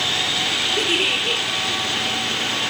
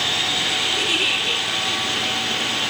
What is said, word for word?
(no speech)